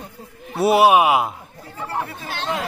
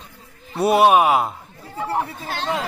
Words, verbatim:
哇！